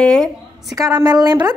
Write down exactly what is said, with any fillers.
Esse caramelo lembra